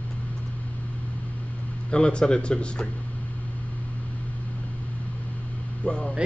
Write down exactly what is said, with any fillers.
And let's set it to the street. Well,